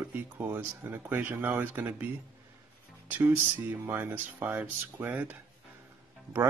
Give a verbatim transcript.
equals, an equation now is going to be two c minus five squared